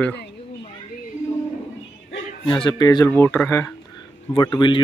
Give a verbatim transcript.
यहाँ से पेयजल वाटर है। What will you